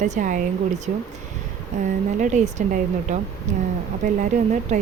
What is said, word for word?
ചായയും കുടിച്ചു. നല്ല ടേസ്റ്റ് ഉണ്ടായിരുന്നു കേട്ടോ. അപ്പോൾ എല്ലാവരും ഒന്ന് ട്രൈ